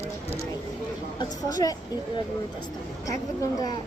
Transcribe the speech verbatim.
Otworzę i robimy test. Tak wygląda